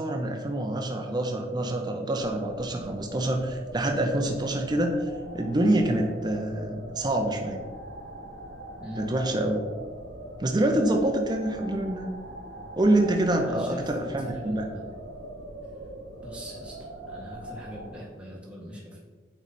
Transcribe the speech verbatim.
من ألفين وعشرة حداشر اتناشر تلتاشر اربعتاشر خمستاشر لحد ألفين وستاشر كده الدنيا كانت صعبة شوية، كانت وحشة قوي، بس دلوقتي اتظبطت يعني الحمد لله. قول لي انت كده عن اكتر افلام بتحبها. بص يا اسطى، انا اكتر حاجه بحبها يعتبر مش